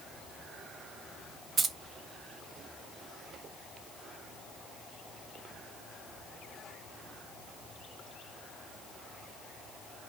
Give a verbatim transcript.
(no speech)